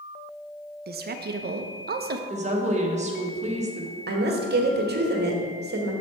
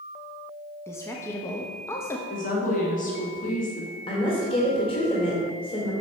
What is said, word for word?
Disreputable also. Is ugly and is displeased. I must get at the truth of it, said